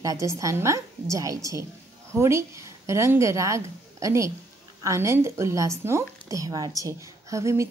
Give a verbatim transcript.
રાજસ્થાનમાં જાય છે। હોળી રંગ રાગ અને આનંદ ઉલ્લાસનો તહેવાર છે। હવે